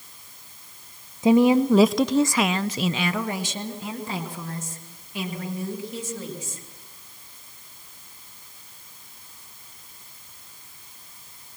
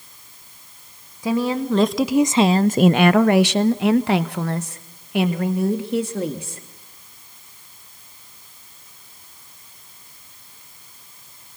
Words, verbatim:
Simeon lifted his hands in adoration and thankfulness and renewed his lease.